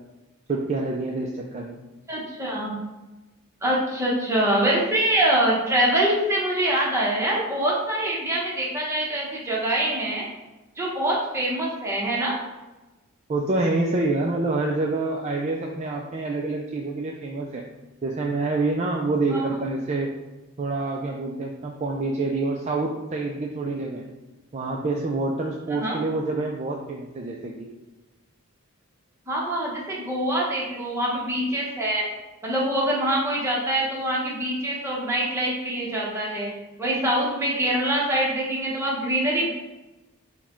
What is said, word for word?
छुट्टियां लगी हैं तो इस चक्कर में। अच्छा अच्छा अच्छा। वैसे ट्रेवल से मुझे याद आया यार, बहुत सारे इंडिया में देखा जाए तो ऐसी जगहें हैं जो बहुत फेमस है है ना। वो तो है ही सही है, मतलब हर जगह आई गेस अपने आप में अलग अलग चीजों के लिए फेमस है। जैसे मैं भी ना वो देख रहा था हाँ ऐसे, थोड़ा क्या बोलते हैं अपना पौंडीचेरी और साउथ साइड की थोड़ी जगह, वहां पे ऐसे वाटर स्पोर्ट्स के हाँ लिए वो जगह बहुत फेमस है, जैसे कि हाँ हाँ, जैसे गोवा देख लो, वहां पे बीचेस है। मतलब वो अगर वहां कोई जाता है तो वहां के बीचेस और नाइट लाइफ के लिए जाता है। वही साउथ में केरला साइड देखेंगे तो वहाँ ग्रीनरी